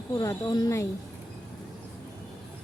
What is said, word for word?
অপরাধ, অন্যায়।